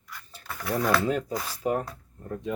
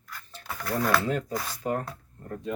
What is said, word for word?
Вона не товста, радіатор.